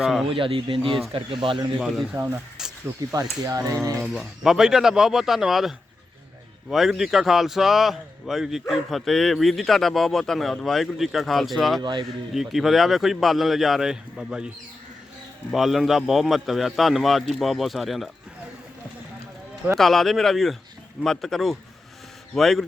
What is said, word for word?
ਬਹੁਤ ਜ਼ਿਆਦਾ ਪੈਂਦੀ ਇਸ ਕਰਕੇ ਬਾਲਣ ਵੇਖੋ ਜਿਸ ਹਿਸਾਬ ਨਾਲ ਲੋਕੀ ਭਰ ਕੇ ਆ ਰਹੇ ਨੇ। ਬਾਬਾ ਜੀ ਤੁਹਾਡਾ ਬਹੁਤ ਬਹੁਤ ਧੰਨਵਾਦ। ਵਾਹਿਗੁਰੂ ਜੀ ਕਾ ਖਾਲਸਾ ਵਾਹਿਗੁਰੂ ਜੀ ਕੀ ਫਤਿਹ। ਵੀਰ ਜੀ ਤੁਹਾਡਾ ਬਹੁਤ ਬਹੁਤ ਧੰਨਵਾਦ। ਵਾਹਿਗੁਰੂ ਜੀ ਕਾ ਖਾਲਸਾ ਜੀ ਕੀ ਫਤਿਹ। ਆ ਵੇਖੋ ਜੀ ਬਾਲਣ ਲਿਜਾ ਰਹੇ ਬਾਬਾ ਜੀ। ਬਾਲਣ ਦਾ ਬਹੁਤ ਮਹੱਤਵ ਆ। ਧੰਨਵਾਦ ਜੀ ਬਹੁਤ ਬਹੁਤ ਸਾਰਿਆਂ ਦਾ। ਕਾਲਾ ਦੇ ਮੇਰਾ ਵੀਰ ਮਦਦ ਕਰੋ। ਵਾਹਿਗੁਰੂ